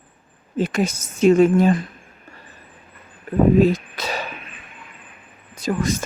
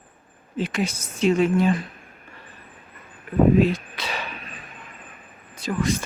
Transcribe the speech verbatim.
якесь зцілення від цього стану.